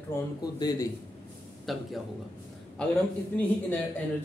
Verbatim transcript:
Electron को दे दे तब क्या होगा। अगर हम इतनी ही एनर्जी